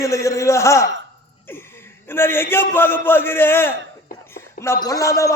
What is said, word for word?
நான் எங்கே போக போகிறேன்? நான் பொல்லாத